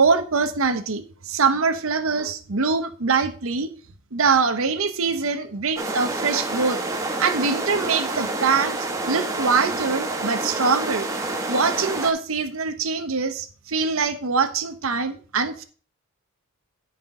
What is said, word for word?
own personality. Summer flowers bloom brightly, the rainy season brings a fresh growth, and winter makes the plants look quieter but stronger. Watching those seasonal changes feel like watching time unfold.